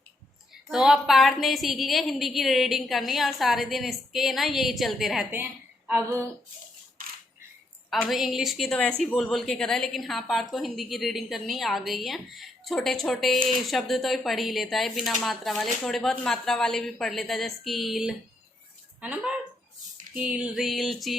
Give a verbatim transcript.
तो अब पार्थ ने सीख लिया हिंदी की रीडिंग करनी और सारे दिन इसके ना यही चलते रहते हैं। अब अब इंग्लिश की तो वैसे ही बोल बोल के कर रहा है, लेकिन हाँ पार्थ को हिंदी की रीडिंग करनी आ गई है। छोटे छोटे शब्द तो ही पढ़ ही लेता है बिना मात्रा वाले, थोड़े बहुत मात्रा वाले भी पढ़ लेता है, जैसे कील है ना पार्थ, कील, रील, ची